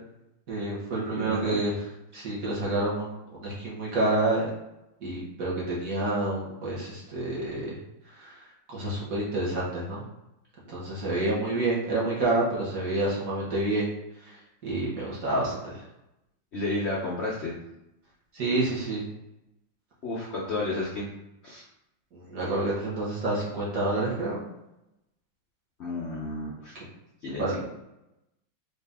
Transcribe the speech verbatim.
eh, fue el primero que sí que le sacaron un, una skin muy cara y pero que tenía pues este cosas súper interesantes, ¿no? Entonces se veía muy bien, era muy cara, pero se veía sumamente bien y me gustaba bastante. ¿Y, le- y la compraste? Sí, sí, sí. Uf, ¿cuánto valió esa skin? Me acuerdo que en ese entonces estaba cincuenta dólares, creo. Mm, Que ¿quién en, val- cin-